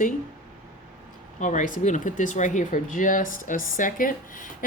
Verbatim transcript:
See? All right, so we're going to put this right here for just a second.